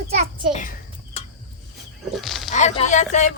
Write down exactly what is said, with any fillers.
চাচ্ছে আর কি আছে